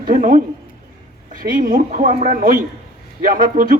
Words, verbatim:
নই, সেই মূর্খ আমরা নই যে আমরা প্রযুক্তি